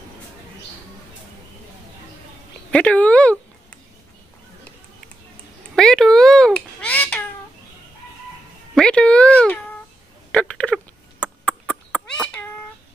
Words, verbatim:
Bedu. Bedu. Bedu. Bedu.